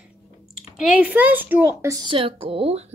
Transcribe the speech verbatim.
Now first draw a circle